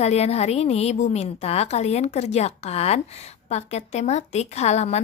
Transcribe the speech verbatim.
Kalian hari ini Ibu minta kalian kerjakan paket tematik halaman